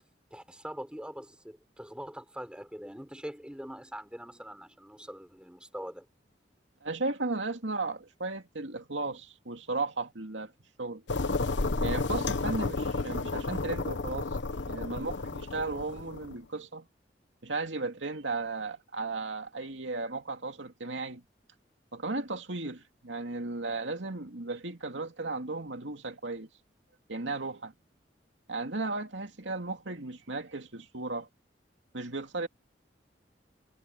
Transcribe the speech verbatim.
تحسها بطيئة بس تخبطك فجأة كده. يعني انت شايف ايه اللي ناقص عندنا مثلا عشان نوصل للمستوى ده؟ أنا شايف إن ناقصنا شوية الإخلاص والصراحة في ال- في الشغل. يعني إخلاص الفن مش مش عشان ترند وخلاص. يعني لما المخرج يشتغل وهو مؤمن بالقصة، مش عايز يبقى ترند على على أي موقع تواصل اجتماعي. وكمان التصوير، يعني ال- لازم يبقى فيه كادرات كده عندهم مدروسة كويس، كأنها لوحة. يعني عندنا أوقات تحس كده المخرج مش مركز في الصورة، مش بيختار